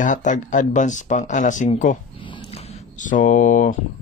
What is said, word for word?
hatag advance pang alas singko. So